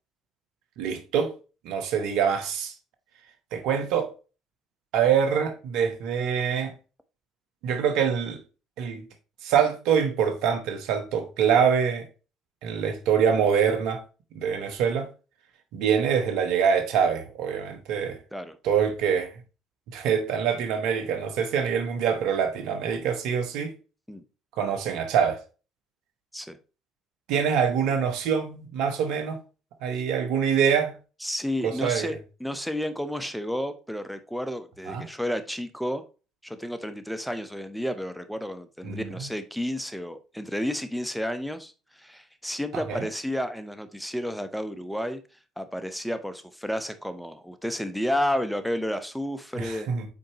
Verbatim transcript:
Listo, no se diga más. Te cuento, a ver, desde, yo creo que el, el salto importante, el salto clave en la historia moderna de Venezuela, viene desde la llegada de Chávez. Obviamente, Claro. todo el que está en Latinoamérica, no sé si a nivel mundial, pero Latinoamérica sí o sí, Mm, conocen a Chávez. sí. ¿Tienes alguna noción, más o menos? ¿Hay alguna idea? Sí, Cosa no de... sé, no sé bien cómo llegó, pero recuerdo desde que Ah, yo era chico, yo tengo treinta y tres años hoy en día, pero recuerdo cuando tendría, no ujú, sé, quince o entre diez y quince años, siempre ok. aparecía en los noticieros de acá de Uruguay, aparecía por sus frases como, usted es el diablo, acá hay olor a azufre,